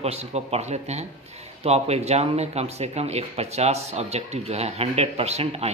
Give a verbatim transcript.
Question को पढ़ लेते हैं तो आपको एग्ज़ाम में कम से कम एक पचास ऑब्जेक्टिव जो है हंड्रेड परसेंट आए।